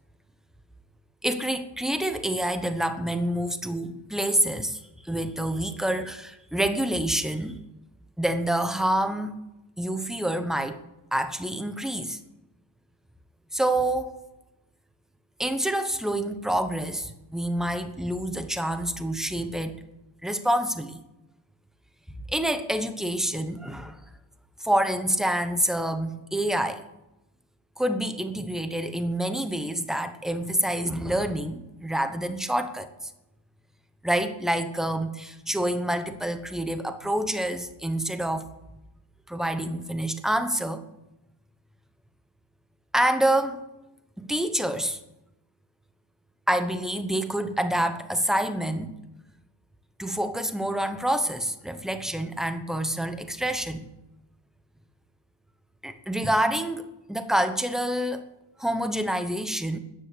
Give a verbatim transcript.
If cre- creative A I development moves to places with a weaker regulation, then the harm you fear might actually increase. So instead of slowing progress, we might lose the chance to shape it responsibly. In ed- education, for instance, um, A I could be integrated in many ways that emphasize learning rather than shortcuts, right? Like um, showing multiple creative approaches instead of providing finished answer. And um, teachers, I believe they could adapt assignment to focus more on process, reflection, and personal expression. Regarding the cultural homogenization,